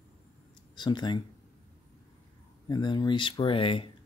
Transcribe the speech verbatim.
something and then respray